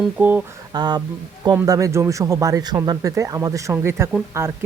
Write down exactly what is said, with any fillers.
কম দামে জমিসহ বাড়ির সন্ধান পেতে আমাদের সঙ্গেই থাকুন। আর